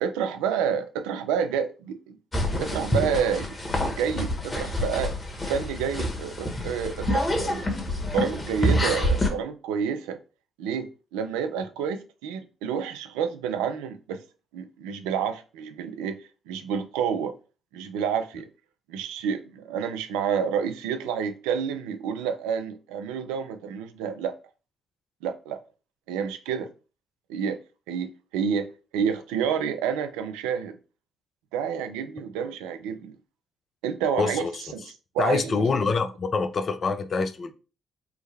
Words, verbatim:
اطرح بقى اطرح بقى جا ج اطرح بقى جيد، اطرح بقى فن جيد، آآ اطرح هوّشة. برامج جيدة، برامج كويسة، ليه؟ لمّا يبقى الكويس كتير، الوِحِش غصبٍ عنّه بس م مش بالعافية، مش بالإيه، مش بالقوة، مش بالعافية، مش أنا مش مع رئيس يطلع يتكلّم يقول لأ ن اعملوا ده وما تعملوش ده، لأ، لأ، لأ، هي مش كده، هي هي هي هي اختياري أنا كمشاهد، ده هيعجبني وده مش هيعجبني، أنت بُص، وعيت بُص، بُص، أنت عايز وعيت تقول وأنا وأنا متّفق معاك، أنت عايز تقول